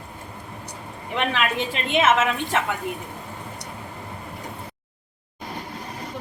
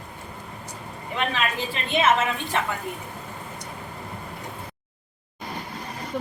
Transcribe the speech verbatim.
এবার নাড়িয়ে চাড়িয়ে আবার আমি চাপা দিয়ে দেব।